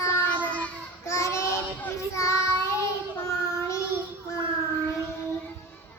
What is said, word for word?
करे पिसाए पानी पानी।